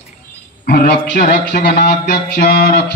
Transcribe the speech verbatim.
रक्ष रक्ष गणाध्यक्ष रक्ष